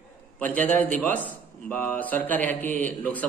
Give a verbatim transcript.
पंचायत राज दिवस सरकार यहाँ की लोकसभा